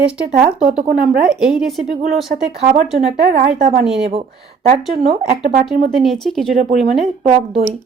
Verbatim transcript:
টেস্টে থাক ততক্ষণ আমরা এই রেসিপিগুলোর সাথে খাবার জন্য একটা রায়তা বানিয়ে নেব। তার জন্য একটা বাটির মধ্যে নিয়েছি কিছুটা পরিমাণে টক দই।